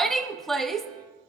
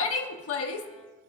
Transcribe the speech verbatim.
hiding place